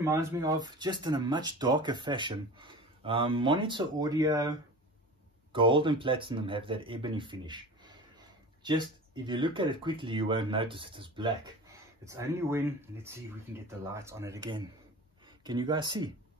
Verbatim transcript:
Reminds me of, just in a much darker fashion, um, Monitor Audio Gold and Platinum have that ebony finish. Just, if you look at it quickly, you won't notice it is black. It's only when, let's see if we can get the lights on it again. Can you guys see?